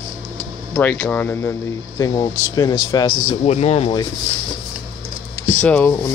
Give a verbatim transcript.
brake on, and then the thing won't spin as fast as it would normally. So